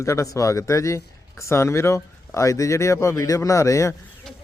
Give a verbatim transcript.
ਤੁਹਾਡਾ ਸਵਾਗਤ ਹੈ ਜੀ ਕਿਸਾਨ ਵੀਰੋ। ਅੱਜ ਦੇ ਜਿਹੜੇ ਆਪਾਂ ਵੀਡੀਓ ਬਣਾ ਰਹੇ ਆ